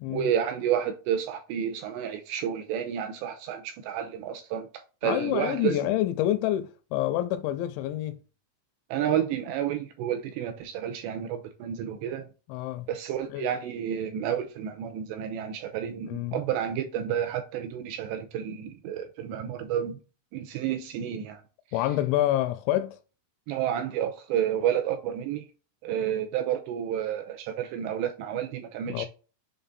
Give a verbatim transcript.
إمم. وعندي واحد صاحبي صنايعي في شغل تاني، يعني واحد صاحبي مش متعلّم أصلًا، أيوه فالواحد عادي، لازم. عادي. طب أنت ال آآ والدك ووالدتك شغالين إيه؟ أنا والدي مقاول ووالدتي ما بتشتغلش يعني ربّة منزل وكده، آه، بس والدي حلو. يعني مقاول في المعمار من زمان يعني شغالين إمم. أبًا عن جدًا بقى، حتى جدودي شغالين في ال في المعمار ده من سنين السنين يعني. وعندك بقى أخوات؟ آه، عندي أخ ولد أكبر منّي، آآ ده برضه شغال في المقاولات مع والدي ما كمّلش. آه.